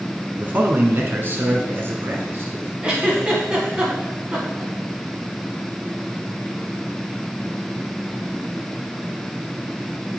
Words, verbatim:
The following letter served as a draft.